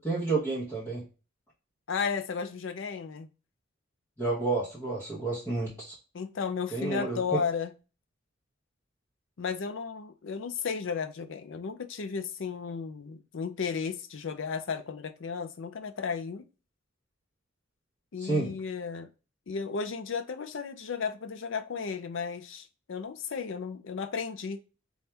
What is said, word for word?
Tem videogame também. Ah, é, você gosta de videogame? Eu gosto, gosto, eu gosto muito. Então, meu filho Tenho, eu, com- adora, mas eu não, eu não sei jogar videogame. Eu nunca tive, assim, um interesse de jogar, sabe, quando era criança, nunca me atraiu. sim, E, e hoje em dia eu até gostaria de jogar para poder jogar com ele, mas eu não sei, eu não, eu não aprendi.